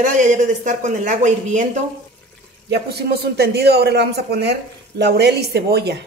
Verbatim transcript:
Ya debe de estar con el agua hirviendo. Ya pusimos un tendido, ahora le vamos a poner laurel y cebolla.